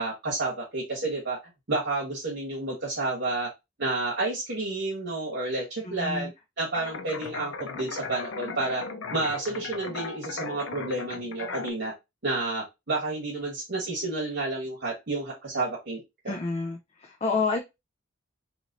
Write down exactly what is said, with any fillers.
ah, cassava cake kasi 'di ba, baka gusto ninyong magkasama na ice cream 'no or leche flan Mm. na parang puwedeng angkop din sa panahon para masolusyunan din yung isa sa mga problema ninyo kanina na baka hindi naman s na seasonal nga lang yung hot yung ha cassava cake. Mm. Oo, ay